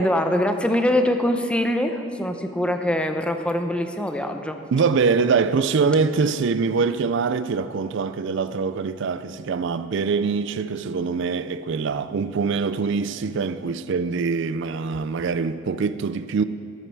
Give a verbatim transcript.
Edoardo, grazie mille dei tuoi consigli, sono sicura che verrà fuori un bellissimo viaggio. Va bene, dai, prossimamente se mi vuoi richiamare ti racconto anche dell'altra località che si chiama Berenice, che secondo me è quella un po' meno turistica, in cui spendi ma- magari un pochetto di più